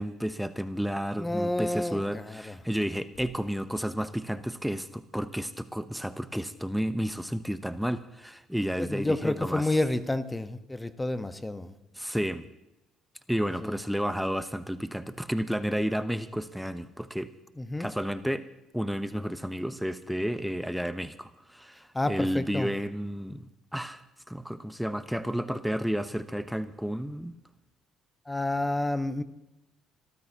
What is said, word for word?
empecé a temblar, empecé a No, sudar. cara. Y yo dije, he comido cosas más picantes que esto, porque esto, co- o sea, porque esto me, me hizo sentir tan mal. Y ya desde ahí Yo dije, creo que no fue muy más. irritante, irritó demasiado. Sí. Y bueno, por Sí. eso le he bajado bastante el picante, porque mi plan era ir a México este año, porque Ujú. casualmente uno de mis mejores amigos es de eh, allá de México. Ah, Él perfecto. vive en... Ah, es que no me acuerdo cómo se llama, queda por la parte de arriba, cerca de Cancún. Ah,